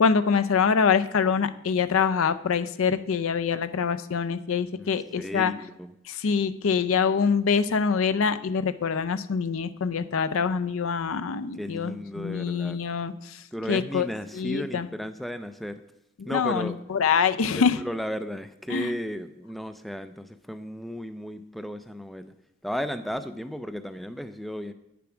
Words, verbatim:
Cuando comenzaron a grabar Escalona, ella trabajaba por ahí cerca y ella veía las grabaciones. Y ella dice ¿En que esa, serio? sí, que ella aún ve esa novela y le recuerdan a su niñez cuando ella estaba trabajando. Y yo, ay, Qué Dios lindo, de verdad. mío, Tú no habías qué ni nacido ni cosita. esperanza de nacer. No, No, ni pero, por ahí. pe- pero la verdad es que, no, o sea, entonces fue muy, muy pro esa novela. Estaba adelantada a su tiempo porque también ha envejecido bien.